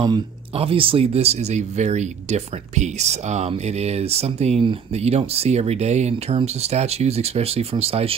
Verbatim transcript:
Um, obviously, this is a very different piece. Um, it is something that you don't see every day in terms of statues, especially from sideshow.